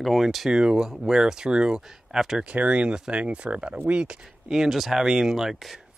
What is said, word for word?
going to wear through after carrying the thing for about a week and just having like